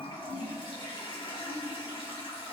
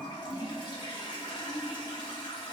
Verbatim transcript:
(no speech)